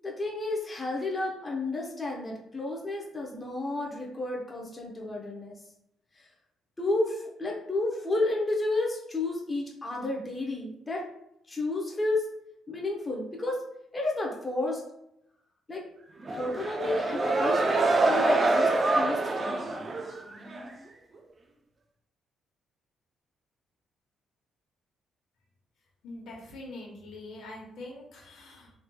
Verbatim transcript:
The thing is, healthy love understand that closeness does not require constant togetherness. Two f- like two full individuals choose each other daily. That choose feels meaningful because it is not forced. Like autonomy and patience coexist peacefully. Definitely, I think